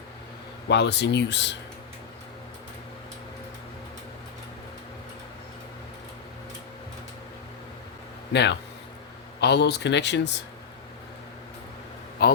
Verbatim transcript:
while it's in use. Now, all those connections